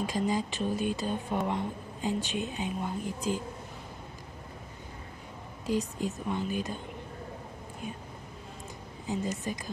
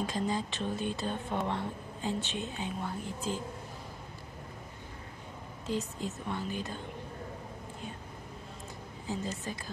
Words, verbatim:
Connect two leader for one entry and one exit. This is one leader here, and the second